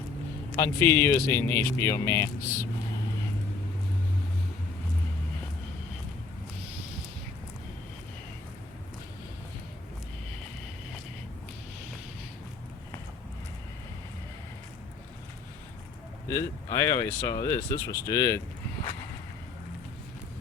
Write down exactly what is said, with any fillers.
on videos in H B O Max. I always saw this. This was good.